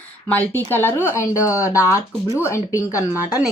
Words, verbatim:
Multi colour and dark blue and pink అనమాట.